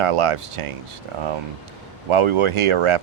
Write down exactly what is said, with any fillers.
Our lives changed. Um, while we were here wrapping